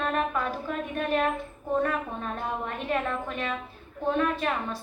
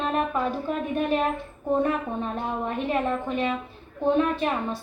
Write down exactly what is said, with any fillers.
पादुका दिधल्या, कोणा कोणाला वाहिल्याला खोल्या, कोणाच्या मस्त